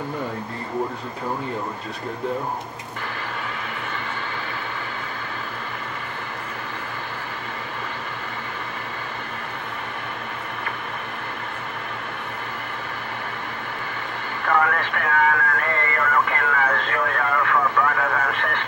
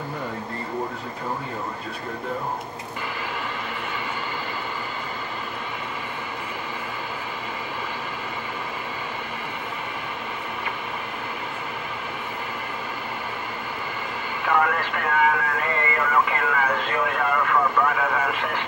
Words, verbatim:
ninety, what is it, Tony? I would just get there. To all listening on and hear you looking as usual for brothers and sisters.